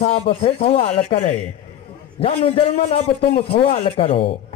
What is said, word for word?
साहब से सवाल करे। जानू जर्मन अब तुम सवाल करो।